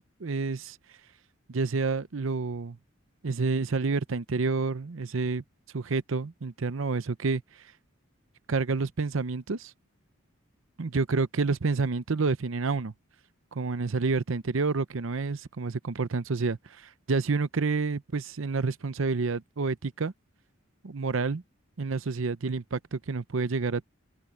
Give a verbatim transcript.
es ya sea lo, ese, esa libertad interior, ese sujeto interno o eso que carga los pensamientos. Yo creo que los pensamientos lo definen a uno, como en esa libertad interior, lo que uno es, cómo se comporta en sociedad. Ya si uno cree pues en la responsabilidad o ética, o moral en la sociedad y el impacto que uno puede llegar a